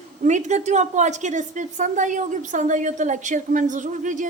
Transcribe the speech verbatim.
उम्मीद करती हूँ आपको आज की रेसिपी पसंद आई होगी। पसंद आई हो तो लाइक शेयर कमेंट ज़रूर कीजिए।